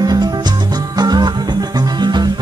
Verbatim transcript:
(no speech)